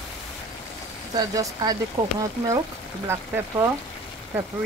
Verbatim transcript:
So I just add the coconut milk, black pepper, paprika.